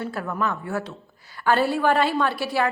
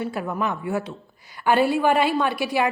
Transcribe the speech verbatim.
કરવામાં આવ્યું હતું। આ રેલી વારાહી માર્કેટ યાર્ડ